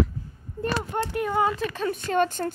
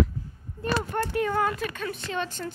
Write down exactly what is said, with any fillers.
Do you, what do you want to conceal it since